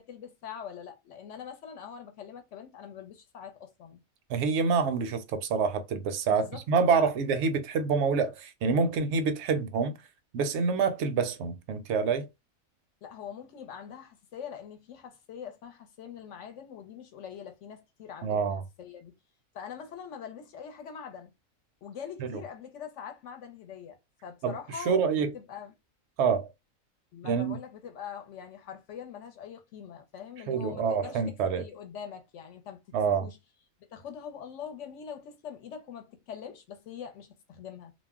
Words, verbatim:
تلبس ساعة ولا لا، لان انا مثلا اهو انا بكلمك كبنت، انا ما بلبسش ساعات اصلا. هي ما عمري شفتها بصراحة بتلبس ساعات، بس بالظبط. ما بعرف إذا هي بتحبهم أو لا. يعني ممكن هي بتحبهم بس إنه ما بتلبسهم، فهمتي علي؟ لا هو ممكن يبقى عندها حساسية، لأن في حساسية اسمها حساسية من المعادن، ودي مش قليلة، في ناس كتير عندهم آه. الحساسية دي. فأنا مثلا ما بلبسش أي حاجة معدن، وجالي كتير حلو. قبل كده ساعات معدن هدية، طب شو فبصراحة رأيك؟ بتبقى، آه. ما أنا بقول يعني. لك بتبقى يعني حرفيا ملهاش أي قيمة، فاهم؟ اللي هو حلو، ما آه بتقدرش فهمت تكسف اللي عليك. قدامك، يعني أنت ما آه. بتكسفوش. بتاخدها والله جميلة وتسلم إيدك وما بتتكلمش، بس هي مش هتستخدمها.